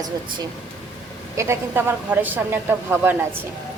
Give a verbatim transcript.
হচ্ছে। এটা কিন্তু আমার ঘরের সামনে একটা ভবন আছে।